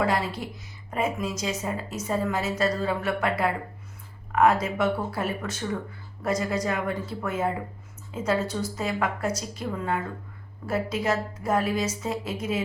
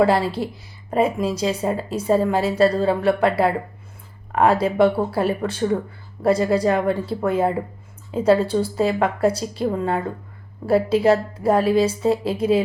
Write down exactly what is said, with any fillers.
పోవడానికి ప్రయత్నించేశాడు. ఈసారి మరింత దూరంలో పడ్డాడు. ఆ దెబ్బకు కలిపురుషుడు గజగజ వణికిపోయాడు. ఇతడు చూస్తే బక్క చిక్కి ఉన్నాడు. గట్టిగా గాలి వేస్తే ఎగిరే